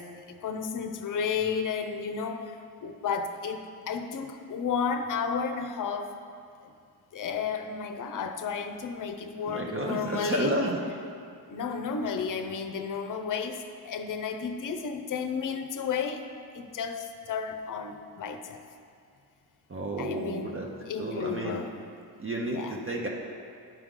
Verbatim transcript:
concentrate and you know, but it I took one hour and a half. Uh, my God, trying to make it Oh my work god, that's a normally. lot. No, normally, I mean the normal ways, and then I did this, and ten minutes away, it just turned on by itself. I Oh, mean, that's cool. I mean, incredible. you need to Yeah. take